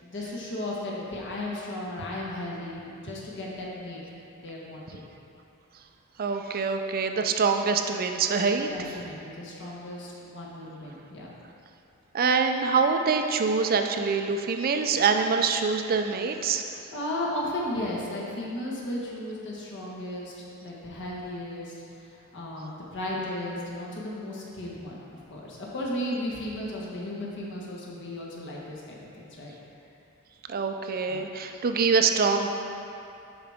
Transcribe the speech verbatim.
just to show off that okay, I am strong or I am healthy, just to get that weight they are wanting. Okay, okay. The strongest wins, right? Definitely, the strongest one will win. Yeah. And how they choose actually? Do females animals choose their mates? Uh, often yes, like females will choose the strongest, like the healthiest, uh, the brightest, and also the most skilled one. Of course, of course, we we females also, the human females also, we also like this kind of things, right? Yeah. Okay. To give a strong